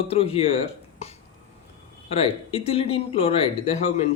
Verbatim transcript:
through here. Right, ethylene chloride, they have mentioned